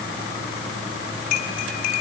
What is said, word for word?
(no speech)